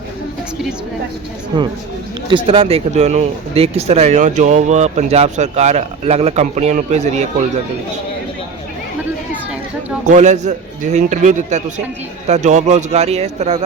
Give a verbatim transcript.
Experience ਵਗੈਰਾ ਪੁੱਛਿਆ ਸੀ। ਕਿਸ ਤਰ੍ਹਾਂ ਦੇਖਦੇ ਹੋ ਇਹਨੂੰ, ਦੇਖ ਕਿਸ ਤਰ੍ਹਾਂ ਰਹੇ ਹੋ? ਜੋਬ ਪੰਜਾਬ ਸਰਕਾਰ ਅਲੱਗ-ਅਲੱਗ ਕੰਪਨੀਆਂ ਨੂੰ ਭੇਜ ਰਹੀ ਹੈ ਕਾਲਜਾਂ ਦੇ ਵਿੱਚ, ਮਤਲਬ ਕਿਸ ਟਾਈਪ ਦਾ ਜੋਬ? ਕਾਲਜ ਜੇ ਇੰਟਰਵਿਊ ਦਿੱਤਾ ਤੁਸੀਂ ਤਾਂ ਜੋਬ ਰੋਜ਼ਗਾਰ ਹੀ ਹੈ ਇਸ ਤਰ੍ਹਾਂ ਦਾ?